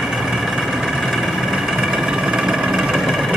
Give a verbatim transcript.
(no speech)